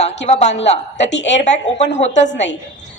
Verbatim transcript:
किंवा बांधला तर ती एअरबॅग ओपन होतच नाही.